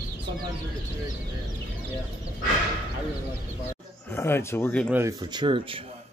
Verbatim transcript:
Sometimes it's very rare. Yeah. I really like the bar. All right, so we're getting ready for church.